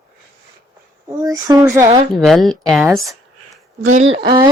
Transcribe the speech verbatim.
Who said? Well as. Well as.